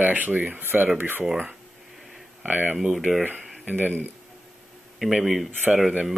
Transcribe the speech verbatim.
I actually fed her before I uh, moved her, and then maybe fed her then